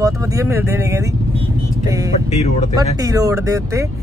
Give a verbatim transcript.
ਬਹੁਤ ਵਧੀਆ ਮਿਲਦੇ ਨੇ ਕਹਿੰਦੀ ਤੇ ਭੱਟੀ ਰੋਡ ਤੇ ਭੱਟੀ ਰੋਡ ਦੇ ਉੱਤੇ